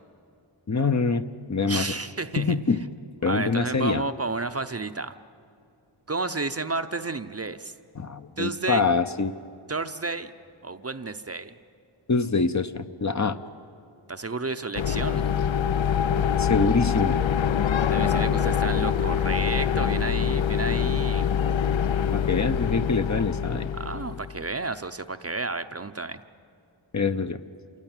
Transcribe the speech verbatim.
No, no, no, demasiado. A ver, Pregunta una entonces vamos seria. para una facilita. ¿Cómo se dice martes en inglés? Ah, muy ¿Tuesday, fácil. Thursday o Wednesday? Tuesday, socio. La A. ¿Estás seguro de su elección? Segurísimo. Debe ser que usted está en lo correcto. Bien ahí, bien ahí. Para que vean, si que le sabe, le sabe. Ah, para que vea, socio, para que vea. A ver, pregúntame. Eso yo.